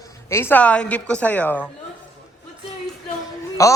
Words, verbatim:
Isa, yung gift ko sa'yo. What's your